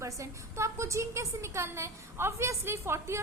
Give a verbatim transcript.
Percent. तो आपको gene कैसे निकालना है, ऑब्वियसली फोर्टी और